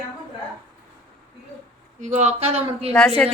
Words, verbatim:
ఇగో అక్క తమ్ముడికి